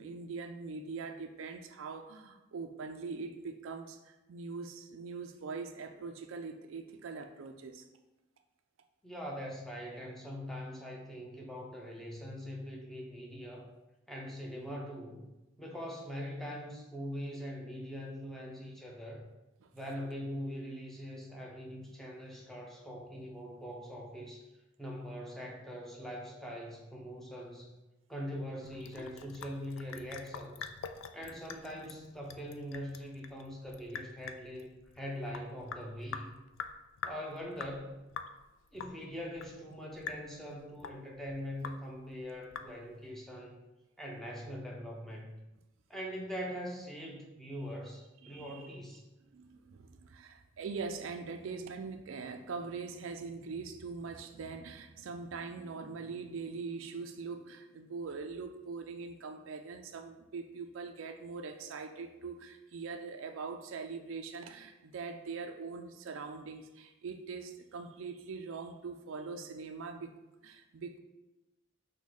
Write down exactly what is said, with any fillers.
Indian media depends how openly it becomes news news voice approachable eth- ethical approaches. Yeah, that's right. And sometimes I think about the relationship between media and cinema too, because many times movies and media influence each other. When a big movie releases, every news channel starts talking about box office numbers, actors, lifestyles, promotions, controversies, and social media reactions. And sometimes the film industry becomes the biggest headline headline of the week. I wonder if media gives too much attention to entertainment compared to education and national development, and if that has shaped viewers' priorities. Yes, advertisement uh, coverage has increased too much. Then, sometime normally daily issues look bo- look boring in comparison. Some pe- people get more excited to hear about celebration than their own surroundings. It is completely wrong to follow cinema bec-